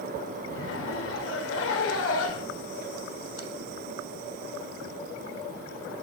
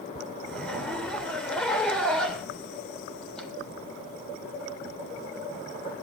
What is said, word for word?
(no speech)